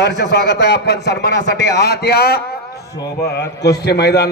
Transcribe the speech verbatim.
स्वागत आहे. आपण सन्मानासाठी आत या. सोबत कुस्ती मैदान